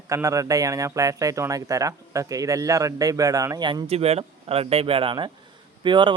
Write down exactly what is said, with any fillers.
കണ്ണ് red I ആണ്. ഞാൻ ഫ്ലാഷ് ലൈറ്റ് ഓണാക്കി തരാം. ഓക്കെ, ഇതെല്ലാം റെഡ് ഐ ബേഡാണ്. ഈ അഞ്ച് ബേഡും റെഡ് ഐ ബേഡാണ്. പ്യുവർ